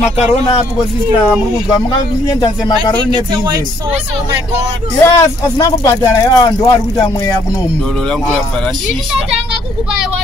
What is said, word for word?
Macaroni because it's macaroni it's a white sauce. Oh my god. Yes, as na kubadala ya ndo ari kuita mweya kunomu. Lolo langu ya parashisha.